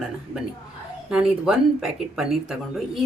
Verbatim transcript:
ಬನ್ನಿ. ನಾನು ಇದು ಒಂದು ಪ್ಯಾಕೆಟ್ ಪನ್ನೀರ್ ತಗೊಂಡು ಈ